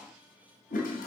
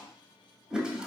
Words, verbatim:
(no speech)